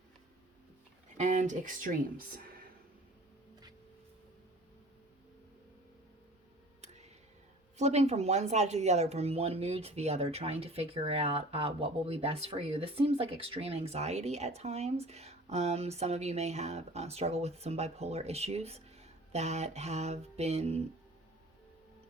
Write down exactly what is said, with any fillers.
and extremes. Flipping from one side to the other, from one mood to the other, trying to figure out uh, what will be best for you. This seems like extreme anxiety at times. Um, some of you may have uh, struggled with some bipolar issues that have been